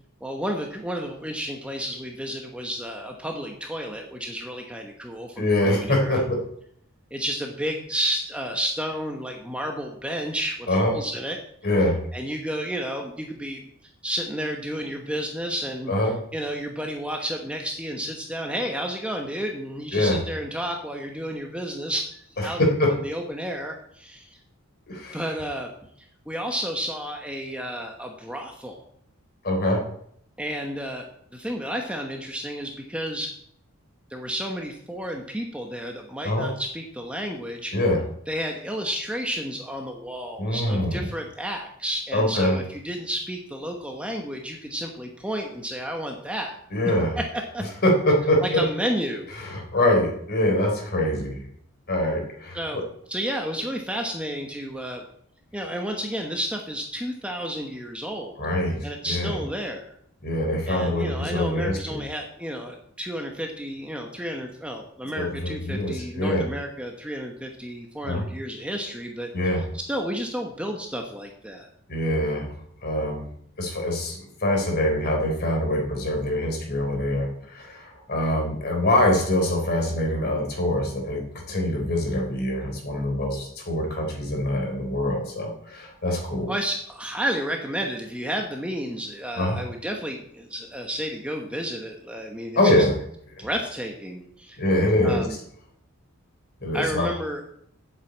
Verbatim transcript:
Well, one of the one of the interesting places we visited was uh, a public toilet, which is really kind of cool for Yeah. growing in Europe. It's just a big s- uh, stone, like marble bench with Uh-huh. holes in it, Yeah. and you go, you know, you could be sitting there doing your business, and Uh-huh. you know, your buddy walks up next to you and sits down. Hey, how's it going, dude? And you just sit Yeah. there and talk while you're doing your business out in the open air. But uh, we also saw a uh, a brothel, Okay. and uh, the thing that I found interesting is because there were so many foreign people there that might Uh-huh. not speak the language. Yeah. They had illustrations on the walls of Mm. different acts, and so Okay. if you didn't speak the local language, you could simply point and say, "I want that," Yeah. like a menu. Right. Yeah, that's crazy. All right. So, so yeah, it was really fascinating to, uh, you know, and once again, this stuff is two thousand years old, Right. and it's Yeah. still there. Yeah, they found a And way you to know, I know preserve the America's only history. had, you know, two hundred fifty, you know, three hundred, well, America two hundred fifty years. two hundred fifty, North Yeah. America three hundred fifty, four hundred Uh-huh. years of history, but Yeah. still, we just don't build stuff like that. Yeah. Um, it's, fa- it's fascinating how they found a way to preserve their history over there. Um, and why it's still so fascinating to other tourists that they continue to visit every year. It's one of the most toured countries in the in the world. So that's Well, I cool. s- highly recommend it if you have the means. Uh, I Uh, would definitely uh, say to go visit it. I mean, oh it's just yeah. breathtaking. Yeah, it Um, is. It I is. Uh, remember